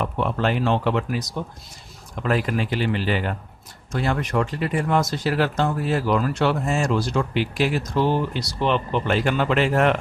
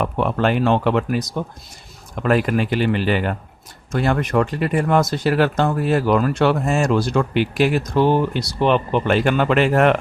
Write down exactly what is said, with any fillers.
आपको apply now का button इसको अप्लाई करने के लिए मिल जाएगा। तो यहाँ पे शॉर्टली डिटेल में आपसे शेयर करता हूँ कि ये गवर्नमेंट जॉब है, रोजी डॉट पी के के थ्रू इसको आपको अप्लाई करना पड़ेगा।